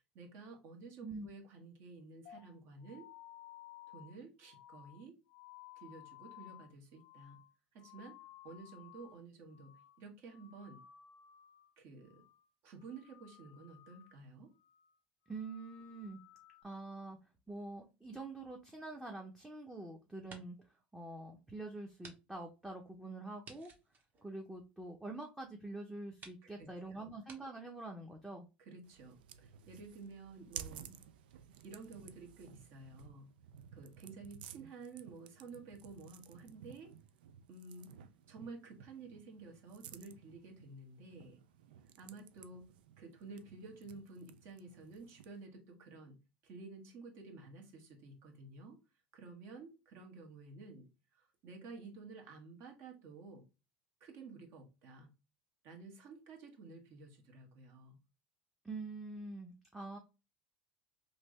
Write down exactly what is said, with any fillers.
내가 어느 음. 정도의 관계에 있는 사람과는 돈을 기꺼이 빌려주고 돌려받을 수 있다. 하지만 어느 정도, 어느 정도 이렇게 한번 그 구분을 해 보시는 건 어떨까요? 음. 아 뭐 이 정도로 친한 사람 친구들은 어 빌려줄 수 있다 없다로 구분을 하고 그리고 또 '얼마까지 빌려줄 수 있겠다.' 이런 걸 그렇죠. 한번 생각을 해 보라는 거죠? 그렇죠. 예를 들면 뭐 이런 경우들이 꽤 있어요. 그 굉장히 친한 뭐 선후배고 뭐하고 한데 음 정말 급한 일이 생겨서 돈을 빌리게 됐는데 아마 또 그 돈을 빌려주는 분 입장에서는 주변에도 또 그런 빌리는 친구들이 많았을 수도 있거든요. 그러면 그런 경우에는 '내가 이 돈을 안 받아도 크게 무리가 없다.'라는 선까지 돈을 빌려주더라고요. 음. 아.